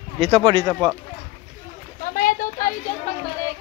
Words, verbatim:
Dito po, dito po. Mamaya daw tayo dyan pagbalik.